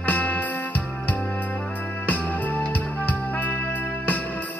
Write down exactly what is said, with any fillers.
(no speech)